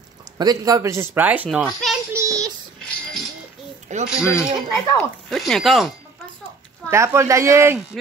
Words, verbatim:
Bakit ikaw princess prize? No. Open please. I open mm. Ito. Ito niya ikaw. Tapol dayeng.